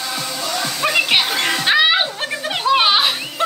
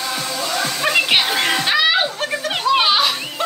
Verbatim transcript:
Look again. Ow! Look at the paw!